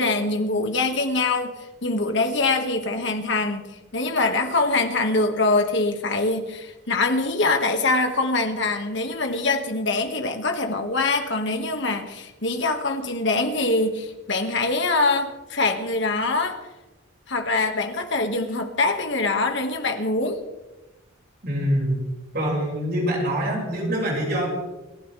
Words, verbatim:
là nhiệm vụ giao cho nhau, nhiệm vụ đã giao thì phải hoàn thành. Nếu như mà đã không hoàn thành được rồi thì phải nói lý do tại sao là không hoàn thành. Nếu như mà lý do chính đáng thì bạn có thể bỏ qua, còn nếu như mà lý do không chính đáng thì bạn hãy uh, phạt người đó, hoặc là bạn có thể dừng hợp tác với người đó nếu như bạn muốn. Ừ. Còn như bạn nói á, nếu nếu mà lý do